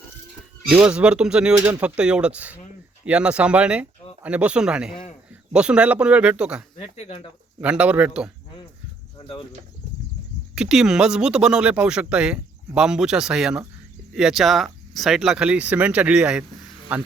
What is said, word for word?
दिवसभर तुमचं नियोजन फक्त एवढंच, यांना सांभाळणे आणि बसून राहणे. बसून राहायला पण वेळ भेटतो का? भेटते, घंटाभर भेटतो. किती मजबूत बनवले पाहू शकता हे बांबूच्या साह्यानं. याच्या साईडला खाली सिमेंटच्या डिळी आहेत आणि